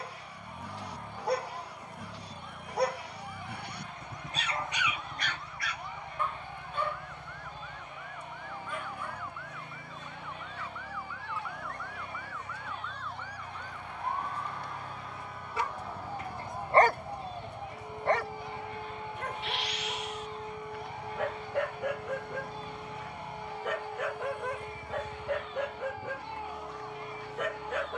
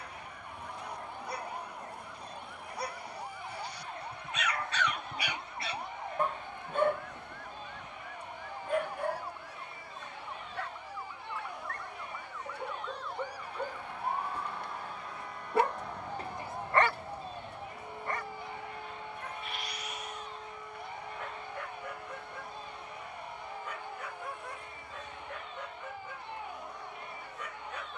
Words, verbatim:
(no speech)